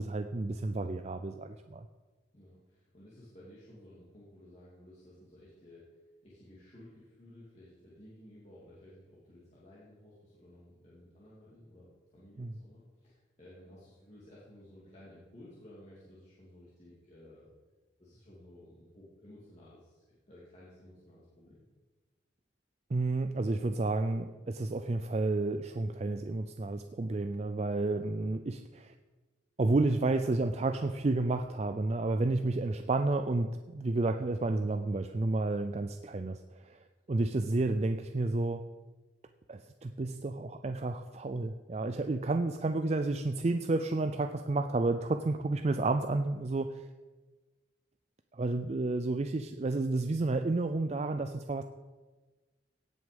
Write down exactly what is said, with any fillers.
ist halt ein bisschen variabel, sage ich mal. Ja. Und ist es bei dir schon so ein Punkt, wo du sagen würdest, das sind so echte richtige Schuldgefühle, vielleicht, äh, dir gegenüber oder ich weiß nicht, ob du jetzt alleine im Haus bist oder noch, äh, mit anderen Leuten oder Familie, was auch Mhm. immer. Ähm, hast du das Gefühl, das ist erstmal nur so ein kleiner Impuls oder merkst du, das ist schon so richtig, äh das ist schon so ein Pro emotionales äh, kleines emotionales Problem? Hm, also, ich würde sagen, es ist auf jeden Fall schon 'n kleines emotionales Problem, ne, weil, hm, ich obwohl ich weiß, dass ich am Tag schon viel gemacht habe, ne, aber wenn ich mich entspanne und wie gesagt, erst mal an diesem Lampenbeispiel, nur mal 'n ganz kleines und ich das sehe, dann denke ich mir so: „Also, du bist doch auch einfach faul." Ja, ich ha kann es kann wirklich sein, dass ich schon zehn, zwölf Stunden am Tag was gemacht habe. Trotzdem gucke ich mir das abends an und denke mir so: „Aber du, äh, so richtig" weißt du, das ist wie so 'ne Erinnerung daran, dass du zwar was